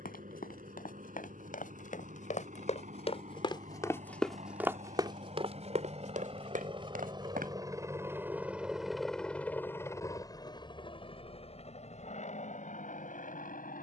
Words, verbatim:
(no speech)